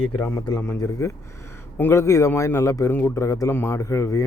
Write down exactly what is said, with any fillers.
கிராமத்தில் அமைஞ்சிருக்கு. உங்களுக்கு இதை மாதிரி நல்லா பெருங்கூட்டு ரகத்தில் மாடுகள் வேணும்